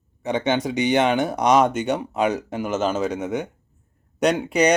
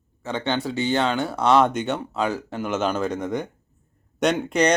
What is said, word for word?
Correct answer D ആണ്, ആ അധികം അൾ എന്നുള്ളതാണ് വരുന്നത്. ദെൻ കേരള